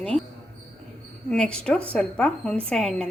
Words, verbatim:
next ಸ್ವಲ್ಪ ಹುಣಸೆ ಹಣ್ಣನ್ನು